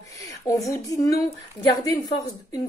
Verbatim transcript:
On vous dit non, gardez une force, une